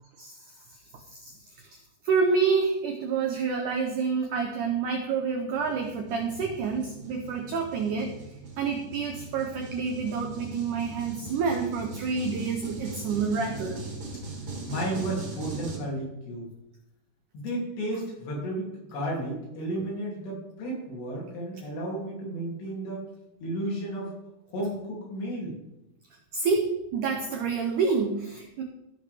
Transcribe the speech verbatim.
For me, it was realizing I can microwave garlic for ten seconds before chopping it, and it peels perfectly without making my hands smell for three days. It's a miracle. Mine was frozen garlic cube. They taste Vagramic garlic, eliminate the prep work, and allow me to maintain the illusion of home cooked meal. See, that's the real win.